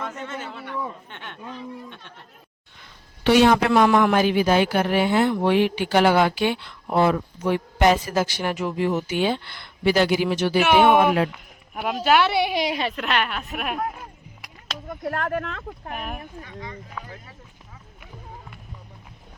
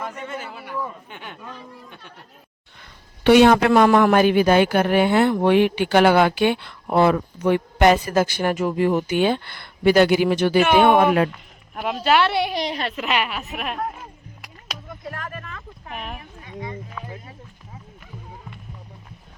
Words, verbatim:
तो यहाँ पे मामा हमारी विदाई कर रहे हैं, वही टीका लगा के और वही पैसे दक्षिणा जो भी होती है विदागिरी में जो देते हैं और लड्डू। अब हम जा रहे हैं। हंस रहा है हंस रहा है। उसको खिला देना कुछ।